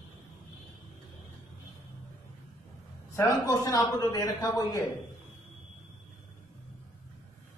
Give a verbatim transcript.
seven question आपको जो दे रखा है वो ये है,